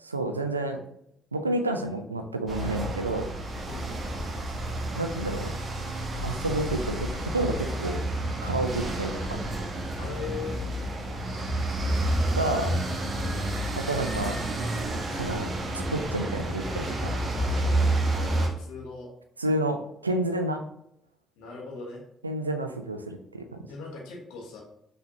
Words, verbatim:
そう、全然、僕に関してはもう全く問題ないけど、なんていうの、遊んでる時とかも結構変わる時とかもあるし、だから、例えば、すごくね、普通の、普通の健全な、なるほどね。健全な遊びをするっていう感じ。で、なんか結構さ、